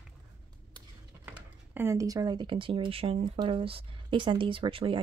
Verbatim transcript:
And then these are like the continuation photos. They sent these virtually. I